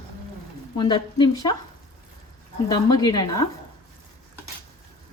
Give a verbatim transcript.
ಒಂದು ಹತ್ತು ನಿಮಿಷ ದಮ್ಮಗಿಡೋಣ.